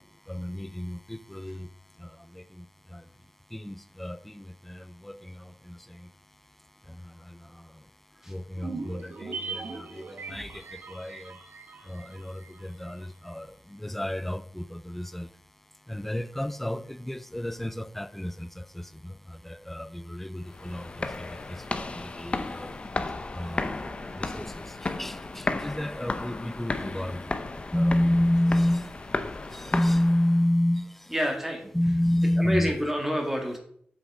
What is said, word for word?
I mean, meeting new people, uh, making uh, teams, uh, team with them, working out in the same, uh, and uh, working out throughout the day and uh, even night if required, uh, in order to get the uh, desired output or the result. And when it comes out, it gives uh, the sense of happiness and success, you know, uh, that uh, we were able to pull out this, uh, this little uh, resources. Which is that uh, we, we do reward. Um, Yeah, thank. It's amazing to know know about it.